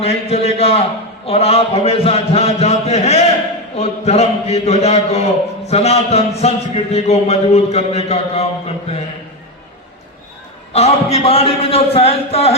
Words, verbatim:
नहीं चलेगा और आप हमेशा जहाँ जाते हैं और धर्म की ध्वजा को, सनातन संस्कृति को मजबूत करने का काम करते हैं। आपकी वाणी में जो सहजता है